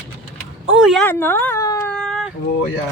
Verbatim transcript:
Oh, yan na! Oh, yan.